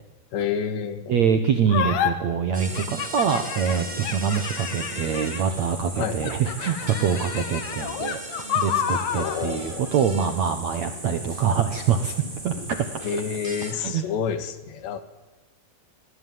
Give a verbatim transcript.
へえ。えー生地に入れてこう焼いてから、えーっと、そのラム酒かけて、バターかけはい。て、砂糖かけてってやって、で、作ってっていうことを、まあまあまあやったりとかします。なんか、へえ、すごいですね。なんか